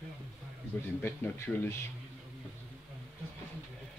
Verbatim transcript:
Über dem Bett natürlich.